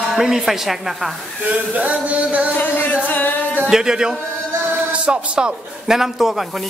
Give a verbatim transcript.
ไม่มีไฟแช็กนะคะเดี๋ยวเดี๋ยวเดี๋ยว stop stop แนะนำตัวก่อนคนนี้